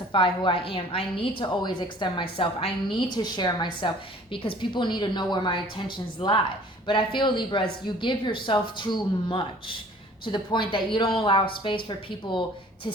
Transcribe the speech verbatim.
who I am. I need to always extend myself. I need to share myself because people need to know where my intentions lie. But I feel, Libras, you give yourself too much to the point that you don't allow space for people to